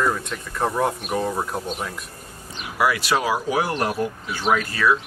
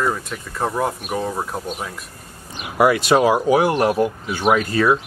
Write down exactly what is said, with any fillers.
and take the cover off and go over a couple of things. All right, so our oil level is right here.